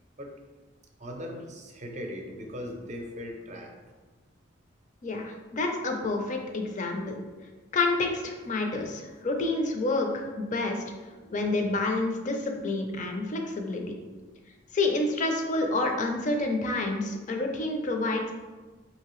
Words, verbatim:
But others hated it because they felt trapped. Yeah, that's a perfect example. Context matters. Routines work best when they balance discipline and flexibility. See, in stressful or uncertain times, a routine provides